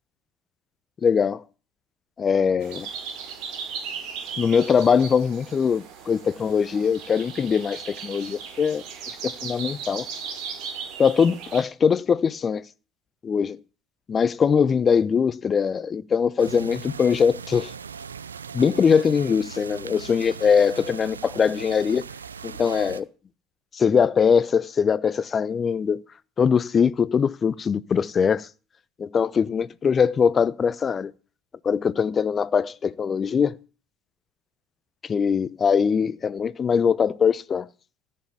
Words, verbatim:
Legal. É, no meu trabalho envolve muito coisa de tecnologia. Eu quero entender mais tecnologia, porque é, acho que é fundamental para todo, acho que todas as profissões hoje. Mas como eu vim da indústria, então eu fazia muito projeto, bem projeto de indústria, né? Eu sou, estou terminando em faculdade de engenharia, então é você vê a peça, você vê a peça saindo, todo o ciclo, todo o fluxo do processo. Então, eu fiz muito projeto voltado para essa área. Agora que eu estou entrando na parte de tecnologia, que aí é muito mais voltado para o Scrum.